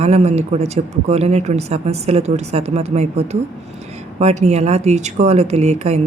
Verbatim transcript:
చాలామంది కూడా చెప్పుకోలేనటువంటి సమస్యలతోటి సతమతం అయిపోతూ వాటిని ఎలా తీర్చుకోవాలో తెలియక